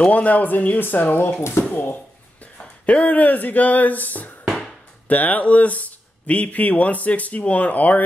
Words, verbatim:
The one that was in use at a local school. Here it is, you guys. The Atlas V P one sixty-one R